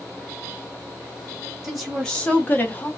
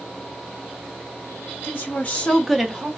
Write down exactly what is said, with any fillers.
Since you are so good at home.